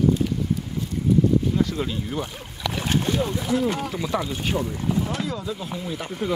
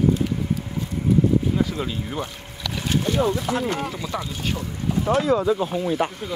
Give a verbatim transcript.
应该是个鲤鱼吧？哎呦，这么大个跳的！哎呦，这个宏伟大！这个。